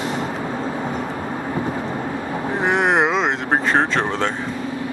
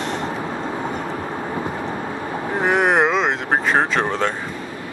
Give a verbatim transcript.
Yeah, oh, there's a big church over there.